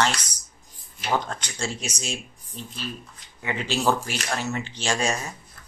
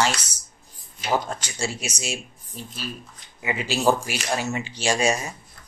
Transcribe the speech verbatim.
Nice, बहुत अच्छे तरीके से इनकी एडिटिंग और पेज अरेंजमेंट किया गया है।